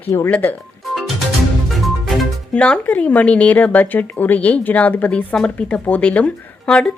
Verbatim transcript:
உள்ளது. நான்கரை மணி நேர பட்ஜெட் உரையை ஜனாதிபதி சமர்ப்பித்த போதிலும் அடுத்த